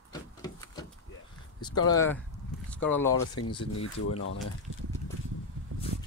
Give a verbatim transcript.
It's got a, it's got a lot of things that need doing on it.